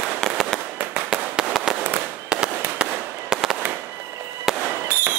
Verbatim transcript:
(no speech)